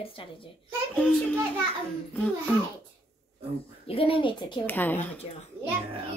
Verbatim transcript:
strategy. Maybe you should get that um, thing ahead. Oh. You're going to need to kill that villager. Yep. Yeah.